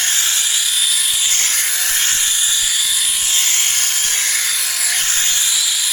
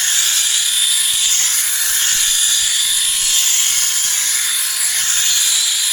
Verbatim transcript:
(no speech)